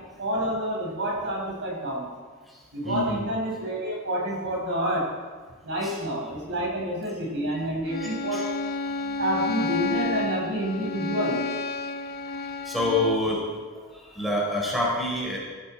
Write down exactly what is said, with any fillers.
all of the what are cut down. Because mm-hmm. internet is very important for the earth right now. It's like a necessity and mandatory for every business and every individual. So, la, uh, Shopee